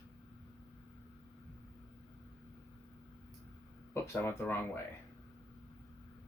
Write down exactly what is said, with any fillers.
Oops, I went the wrong way.